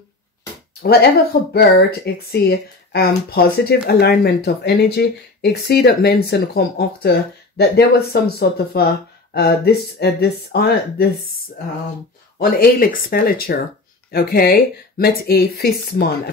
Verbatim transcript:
whatever gebeurt, ik zie um, positive alignment of energy. Ik zie dat mensen komen achter that there was some sort of a uh, this uh, this uh, this um, oneerlijk spelletje, okay, met een visman.